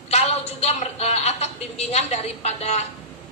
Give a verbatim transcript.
Kalau juga uh, atas bimbingan daripada